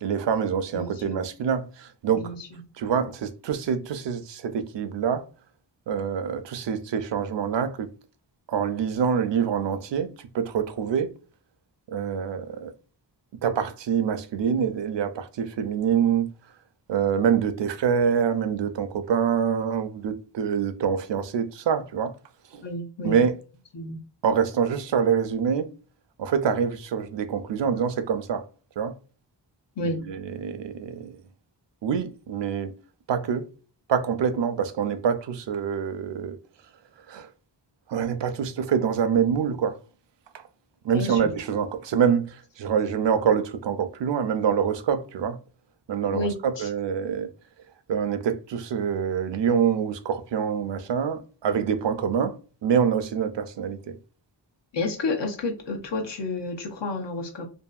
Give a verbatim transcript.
Et les femmes, elles ont aussi un bien côté sûr, masculin. Donc, bien sûr. tu vois, c'est tout ces, tout ces- cet équilibre-là, euh, tous ces, ces changements-là, que en lisant le livre en entier, tu peux te retrouver euh, ta partie masculine et la partie féminine, euh, même de tes frères, même de ton copain, ou de, de- de ton fiancé, tout ça, tu vois. Oui, oui, Mais effectivement. en restant juste sur les résumés, en fait, tu arrives sur des conclusions en disant c'est comme ça, tu vois. Oui, Et oui, mais pas que, pas complètement, parce qu'on n'est pas tous, euh, on n'est pas tous tout fait dans un même moule, quoi. Même bien si on a sûr. des choses encore, c'est même, je, je mets encore le truc encore plus loin, même dans l'horoscope, tu vois. Même dans Oui, l'horoscope, euh, on est peut-être tous euh, lion ou scorpion ou machin, avec des points communs, mais on a aussi notre personnalité. et est-ce que, est-ce que t- toi, tu, tu crois en horoscope?